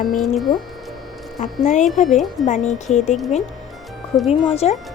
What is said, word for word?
নামিয়ে নিব। আপনারা এইভাবে বানিয়ে খেয়ে দেখবেন, খুবই মজার।